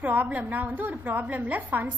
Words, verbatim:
problem நான் வந்து ஒரு ப்ராப்ளமில் ஃபண்ட்ஸ்